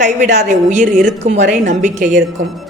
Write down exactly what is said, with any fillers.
கைவிடாதே. உயிர் இருக்கும் வரை நம்பிக்கை இருக்கும்.